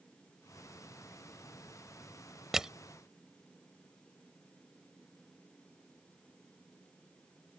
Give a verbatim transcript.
(no speech)